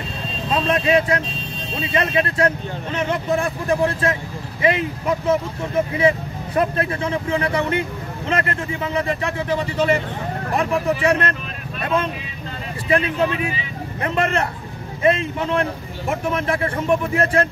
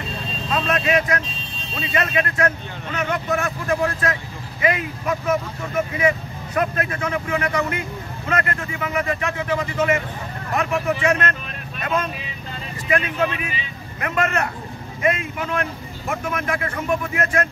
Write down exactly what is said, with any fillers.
মামলা খেয়েছেন, উনি জেল কেটেছেন, ওনার রক্ত রাজপথে পড়েছে। এই মতলব উত্তর দক্ষিণের সবচাইতে জনপ্রিয় নেতা উনি। ওনাকে যদি বাংলাদেশ জাতীয়তাবাদী দলের ভারপ্রাপ্ত চেয়ারম্যান এবং স্ট্যান্ডিং কমিটির মেম্বাররা এই মনোনয়ন বর্তমান যাকে সম্ভাব্য দিয়েছেন